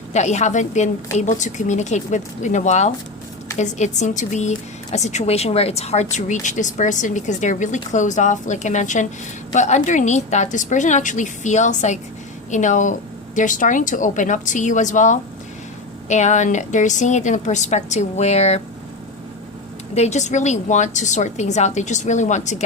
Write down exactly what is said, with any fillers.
that you haven't been able to communicate with in a while. Is it seemed to be a situation where it's hard to reach this person because they're really closed off, like I mentioned. But underneath that, this person actually feels like, you know, they're starting to open up to you as well. And they're seeing it in a perspective where they just really want to sort things out. They just really want to get